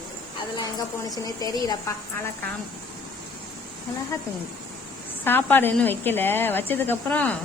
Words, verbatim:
அதெல்லாம் எங்கே போணுச்சுன்னே தெரியலப்பா. ஆனால் காணும் அழகா தூங்கி சாப்பாடு இன்னும் வைக்கல. வச்சதுக்கப்புறம்